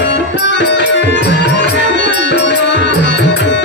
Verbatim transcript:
(no speech)